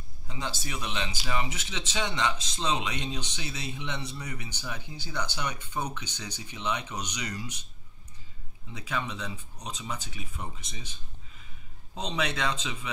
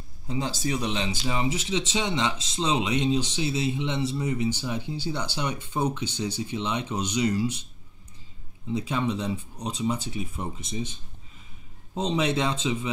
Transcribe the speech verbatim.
and that's the other lens. Now I'm just going to turn that slowly and you'll see the lens move inside. Can you see that's how it focuses, if you like, or zooms, and the camera then automatically focuses. All made out of uh,